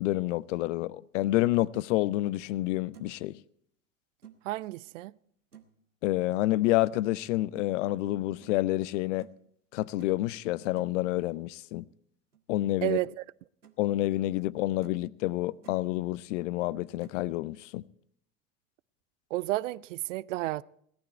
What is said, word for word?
Dönüm noktaları. Yani dönüm noktası olduğunu düşündüğüm bir şey. Hangisi? Ee, hani bir arkadaşın e, Anadolu Bursiyerleri şeyine katılıyormuş ya, sen ondan öğrenmişsin. Onun evine Evet, evet. onun evine gidip onunla birlikte bu Anadolu Bursiyeri muhabbetine kaydolmuşsun. O zaten kesinlikle hayat